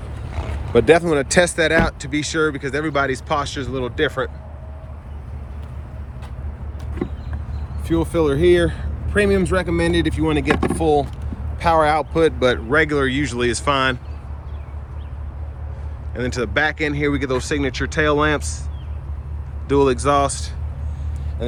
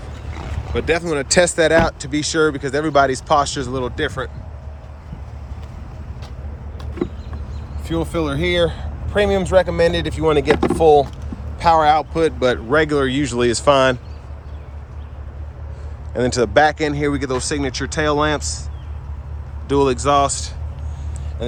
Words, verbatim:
But definitely want to test that out to be sure, because everybody's posture is a little different. Fuel filler here. Premium's recommended if you want to get the full power output, but regular usually is fine. And then to the back end here, we get those signature tail lamps, dual exhaust.